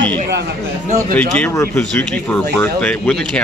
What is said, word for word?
They gave her a Pizookie for her birthday with a camera.